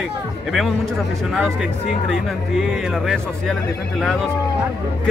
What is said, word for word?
Vemos muchos aficionados que siguen creyendo en ti, en las redes sociales, en diferentes lados.